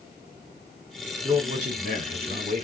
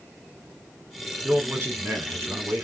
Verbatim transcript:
Go with his men has run away.